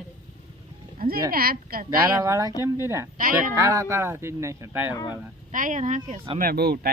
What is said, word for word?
અંજે ને હાથ કા દારા વાળા કેમ કર્યા કાળા કાળા થી નાખ્યા ટાયર વાળા ટાયર હાકે અમે બહુ